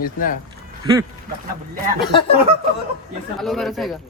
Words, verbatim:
येत ना चालू करायचं आहे का?